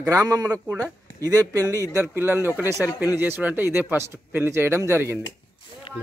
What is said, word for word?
గ్రామంలో కూడా ఇదే పెళ్లి, ఇద్దరు పిల్లల్ని ఒకటేసారి పెళ్లి చేసుడు అంటే ఇదే ఫస్ట్ పెళ్లి చేయడం జరిగింది.